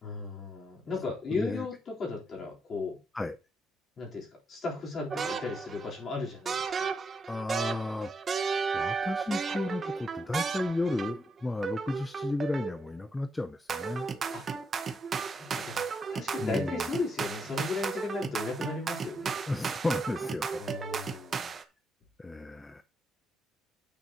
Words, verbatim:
ああ、なんか有で料とかだったら、こはい。う、なんていうんすか、スタッフさんとかいたりする場所もあるじゃないですか。ああ、私行くようなとこって大体夜、まあ、ろくじしちじぐらいにはもういなくなっちゃうんですよね。あ、確かに大体そううん。ですよね。そのぐらいの時間になるといなくなりますよね。うん、そうなんですよ。ええ。